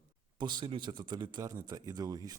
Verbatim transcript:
посилюється тоталітарний та ідеологічний